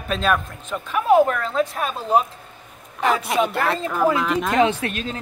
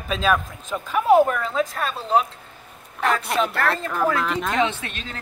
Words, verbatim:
epinephrine. So come over and let's have a look at okay, some very Doctor important Armando. details that you're going to